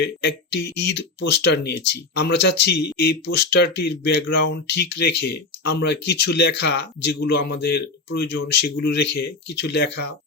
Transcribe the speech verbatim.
একটি ঈদ পোস্টার নিয়েছি। আমরা চাচ্ছি এই পোস্টারটির ব্যাকগ্রাউন্ড ঠিক রেখে আমরা কিছু লেখা যেগুলো আমাদের প্রয়োজন সেগুলো রেখে কিছু লেখা